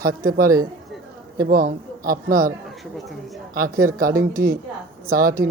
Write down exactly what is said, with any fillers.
থাকতে পারে এবং আপনার আখের কাটিংটি চারাটি